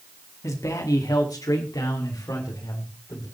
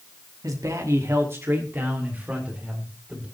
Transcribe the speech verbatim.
His bat he held straight down in front of him. The